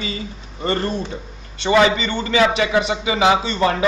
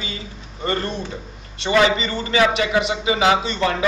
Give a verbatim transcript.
root show IP root में आप check कर सकते हो ना कोई वन